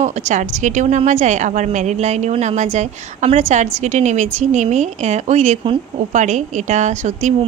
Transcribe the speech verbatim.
Church গেটেও নামা যায়, আবার মেরিন লাইনেও নামা যায়। আমরা চার্চ গেটে নেমেছি। নেমে ওই দেখুন ওপারে, এটা সত্যি